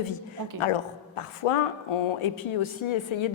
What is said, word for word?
vie. Okay. Alors, parfois, on, et puis aussi essayer